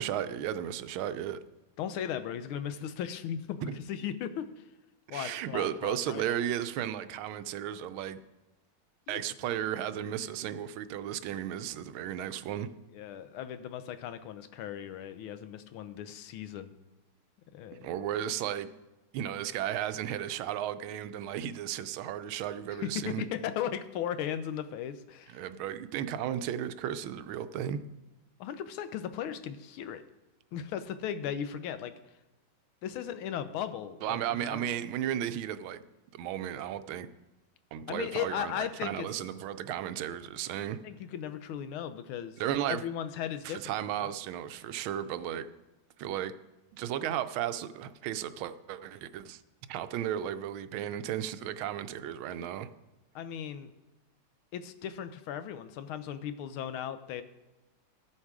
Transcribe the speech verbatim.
shot yet. He hasn't missed a shot yet. Don't say that, bro. He's gonna miss this next free throw because of you. Watch, bro, bro, it's hilarious when like commentators are like, X player hasn't missed a single free throw this game. He misses the very next one. Yeah, I mean the most iconic one is Curry, right? He hasn't missed one this season. Yeah. Or where it's like, you know, this guy hasn't hit a shot all game, then like he just hits the hardest shot you've ever seen. Yeah, like four hands in the face. Yeah, bro. You think commentators curse is a real thing? one hundred percent, because the players can hear it. That's the thing that you forget. Like, this isn't in a bubble. Well, I mean, I mean, I mean, when you're in the heat of like the moment, I don't think players I mean, probably it, I, like, I trying to listen to what the commentators are saying. I think you can never truly know because they're in like everyone's head is different. The timeouts, you know, for sure. But like, I feel like just look at how fast the pace of play is. I don't think they're like really paying attention to the commentators right now. I mean, it's different for everyone. Sometimes when people zone out, they